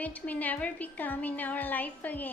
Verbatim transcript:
It may never become in our life again.